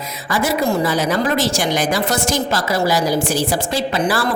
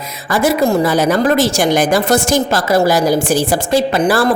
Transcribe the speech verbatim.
அதற்கு முன்னால் நம்மளுடைய சேனலை தான் ஃபர்ஸ்ட் டைம் பார்க்குறவங்களா இருந்தாலும் சரி, சப்ஸ்கிரைப் பண்ணாமல்